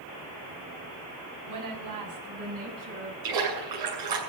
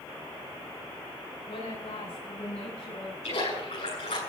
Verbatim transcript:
When at last the nature